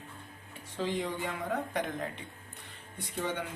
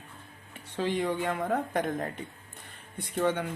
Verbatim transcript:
सो ये हो गया हमारा पैरालाइटिक। इसके बाद हम